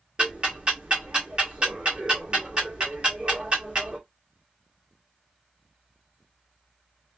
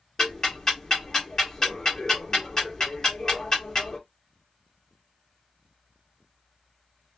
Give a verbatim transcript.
(no speech)